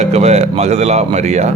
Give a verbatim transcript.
Magdala Maria,